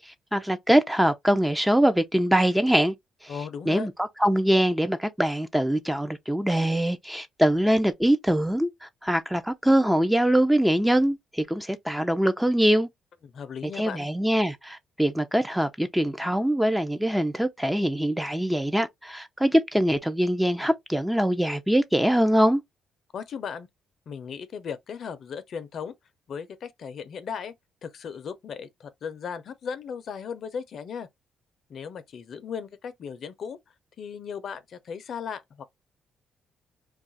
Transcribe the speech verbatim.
hoặc là kết hợp công nghệ số vào việc trình bày chẳng hạn. Ồ, đúng Nếu ha. mà có không gian để mà các bạn tự chọn được chủ đề, tự lên được ý tưởng hoặc là có cơ hội giao lưu với nghệ nhân thì cũng sẽ tạo động lực hơn nhiều. Ừm, hợp lý Vậy nha theo bạn. bạn nha, việc mà kết hợp giữa truyền thống với lại những cái hình thức thể hiện hiện đại như vậy đó, có giúp cho nghệ thuật dân gian hấp dẫn lâu dài với giới trẻ hơn không? Có chứ bạn, mình nghĩ cái việc kết hợp giữa truyền thống với cái cách thể hiện hiện đại ấy, thực sự giúp nghệ thuật dân gian hấp dẫn lâu dài hơn với giới trẻ nha. Nếu mà chỉ giữ nguyên cái cách biểu diễn cũ thì nhiều bạn sẽ thấy xa lạ hoặc